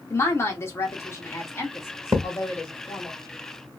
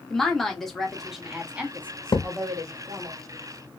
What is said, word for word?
In my mind, this repetition adds emphasis, although it is informal.